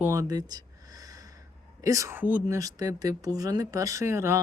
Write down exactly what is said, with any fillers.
ходить. І схуднеш ти, типу, вже не перший раз.